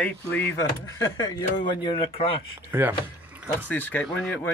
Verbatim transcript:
Escape lever. You know when you're in a crash. Yeah. That's the escape when you when